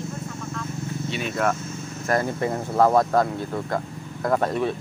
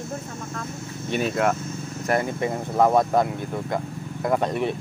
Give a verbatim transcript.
Gue sama kamu. Gini kak, saya ini pengen selawatan gitu kak. Kakak juga